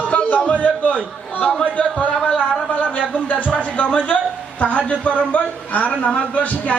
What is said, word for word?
গমজ কই গমজ তোরা বেলা আর বেলা বেগম দেশবাসী গমজ তাহাজ্জুদ পড়ন বই আর নামাজগুলো শিখে